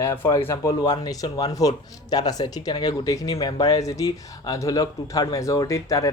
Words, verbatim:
for example one nation one vote তাত আছে, ঠিক তেনেকৈ গোটেইখিনি মেম্বাৰে যদি ধৰি লওক টু থাৰ্ড মেজৰিটিত তাত